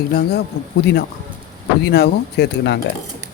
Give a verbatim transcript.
அப்புறம் புதினா புதினாவும் சேர்த்துக்கினாங்க.